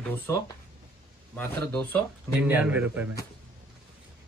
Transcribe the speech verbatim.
दो सौ मात्र दो सौ निन्यानवे रुपए में।